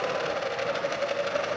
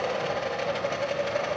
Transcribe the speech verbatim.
(no speech)